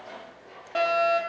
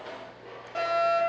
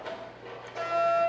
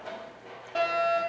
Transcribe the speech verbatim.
(no speech)